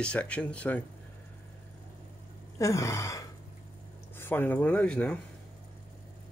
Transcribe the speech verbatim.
section, so oh, find another one of those now.